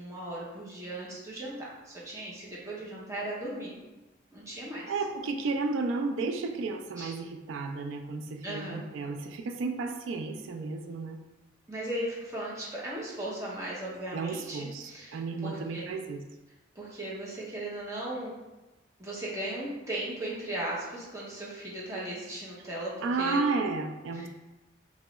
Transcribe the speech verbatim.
uma hora por dia antes do jantar. Só tinha isso, e depois do jantar era dormir, não tinha É, mais. porque querendo ou não, deixa a criança mais irritada, né, quando você fica com a Aham. tela, você fica sem paciência mesmo, né. Mas aí eu fico falando, tipo, é um esforço a mais, É um obviamente, esforço. A minha irmã também porque faz isso. porque você querendo ou não, você ganha um tempo, entre aspas, quando seu filho tá ali assistindo tela, porque Ah, é. É um